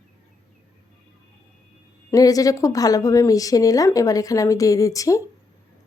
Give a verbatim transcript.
নেড়েচেড়ে খুব ভালোভাবে মিশিয়ে নিলাম। এবার এখানে আমি দিয়ে দিচ্ছি